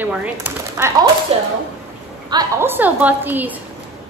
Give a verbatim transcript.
They weren't. I also, I also bought these